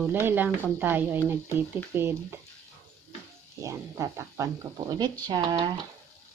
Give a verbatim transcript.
Gulay lang kung tayo ay nagtitipid. Yan, tatakpan ko po ulit siya.